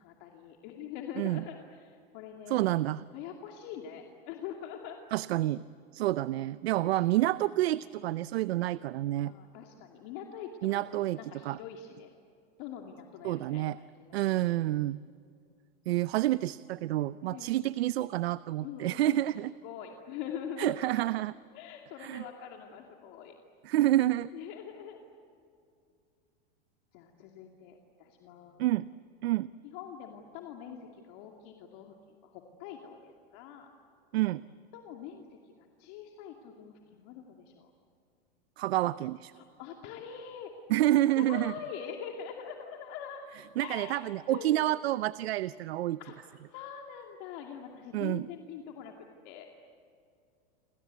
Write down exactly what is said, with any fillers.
あなたに。うん。これそうね、なんだ。ややこしいね。確かに。そうだね。でもまあ、港区駅とかね、そういうのないからね。ああ、確かに。港駅とかだ港となんか駅とか。広いしね。どの港だそうよね。だね。うん。えー初めて知ったけど、まあ、地理的にそうかなと思って。うん、すっごい。それでわかるのがすごい。じゃあ続いて出します。うん、うん、日本で最も面積が大きい都道府県は北海道ですが、うん。最も面積が小さい都道府県はどこでしょう？香川県でしょ。当たりー、すごい。なんかね、多分ね、沖縄と間違える人が多い気がする。そうなんだ。いや、私全うん。然ピンとこなくって。